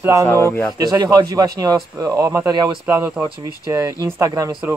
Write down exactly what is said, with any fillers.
planu. Ja jeżeli chodzi właśnie o, o materiały z planu, to oczywiście Instagram jest również